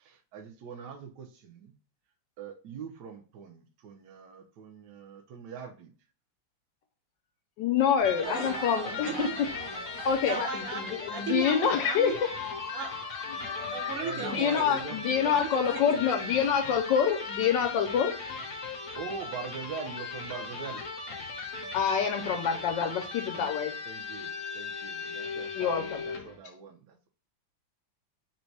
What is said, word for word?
I just want to ask a question. Uh, you from Tony, Tony, Tony, Tony Mayardit? No, I'm from. Okay. Do you know? do you know? Do you know Akolkor? No. Do you know Akolkor? Do you know Akolkor? Oh, Bargazal. You're from Bargazal. I am from Bargazal, but keep it that way. Thank you. Thank you. That's You're welcome. That's what I want. That's